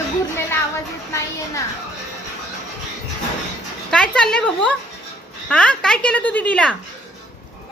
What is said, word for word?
घुरलेला आवाज येत नाहीये ना. काय चाललंय बाबू? हा काय केलं तू दीदीला?